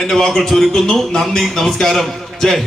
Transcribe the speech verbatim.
എന്റെ വാക്കുകൾ ചുരുക്കുന്നു. നന്ദി, നമസ്കാരം, ജയ്.